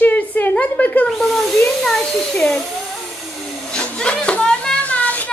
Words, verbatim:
Şişirsin. Hadi bakalım balon yeniden şişir.